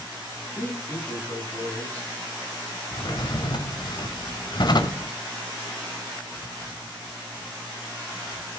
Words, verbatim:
Who featured those words?